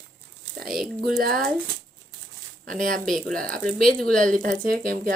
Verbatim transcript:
એક ગુલાલ અને આ બે ગુલાલ. આપણે બે જ ગુલાલ લીધા છે કેમ કે